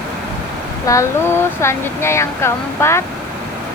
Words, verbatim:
Lalu selanjutnya yang keempat,